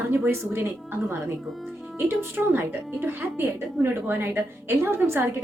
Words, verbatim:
മറഞ്ഞുപോയ സൂര്യനെ അങ്ങ് മറന്നേക്കും. ഏറ്റവും സ്ട്രോങ് ആയിട്ട് ഏറ്റവും ഹാപ്പി ആയിട്ട് മുന്നോട്ട് പോകാനായിട്ട് എല്ലാവർക്കും സാധിക്കട്ടെ.